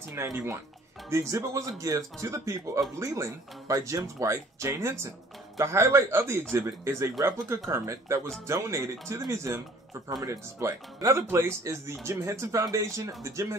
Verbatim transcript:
nineteen ninety-one. The exhibit was a gift to the people of Leland by Jim's wife, Jane Henson. The highlight of the exhibit is a replica Kermit that was donated to the museum for permanent display. Another place is the Jim Henson Foundation. The Jim